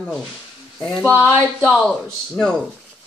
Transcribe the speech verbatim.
No. And five dollars. No.